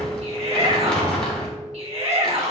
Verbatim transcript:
Yeah! Yeah!